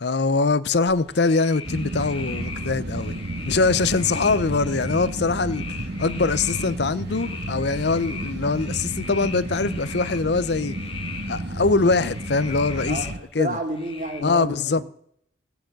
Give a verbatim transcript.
هو بصراحة مجتهد يعني، والتيم بتاعه مجتهد قوي. مش مش عشان صحابي برضه يعني، هو بصراحة ال- أكبر اسيستنت عنده، أو يعني هو ال- اللي هو الاسيستنت طبعا بقى، أنت عارف بيبقى في واحد اللي هو زي أول واحد، فاهم، اللي هو الرئيسي اه، الدراع كده. اليمين يعني اللي هو اه ال- بالظبط.